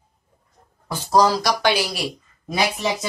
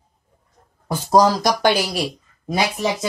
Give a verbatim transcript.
उसको हम कब पढ़ेंगे? Next lecture